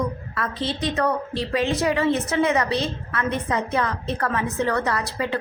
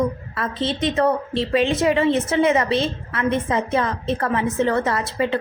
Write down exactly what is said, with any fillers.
ఆ కీర్తితో నీ పెళ్లి చేయడం ఇష్టం లేదు అభి అంది సత్య ఇక మనసులో దాచిపెట్టు